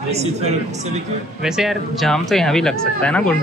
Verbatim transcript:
वैसे यार जाम तो यहाँ भी लग सकता है ना गुंडों